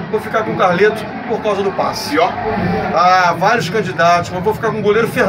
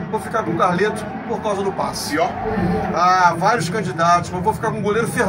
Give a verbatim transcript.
vou ficar com o Carleto por causa do passe. Pior? Ah, vários candidatos, mas vou ficar com o goleiro Fernando.